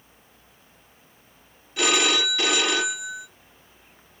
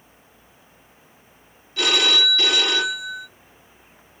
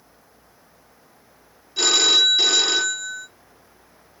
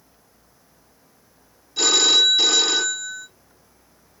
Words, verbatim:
(no speech)